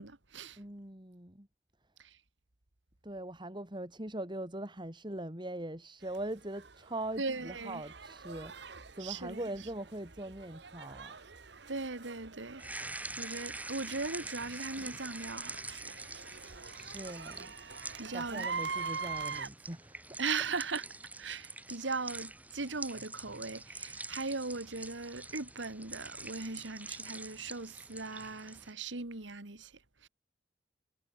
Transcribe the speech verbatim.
的。嗯，对，我韩国朋友亲手给我做的韩式冷面也是，我就觉得超级好吃。怎么韩国人这么会做面条啊？对对对，我觉得我觉得是主要是他那个酱料好吃。是。比较。现在都没记住酱料的名字。比较击中我的口味。还有我觉得日本的我也很喜欢吃它的寿司啊、沙西米啊那些。